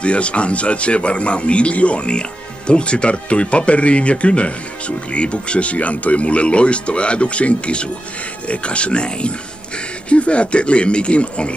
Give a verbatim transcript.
Jos ansaitsee varmaan miljoonia. Pultsi tarttui paperiin ja kynään. Sun liipuksesi antoi mulle loistava ajatuksen kisu. Kas näin. Hyvä Lemmikin omi.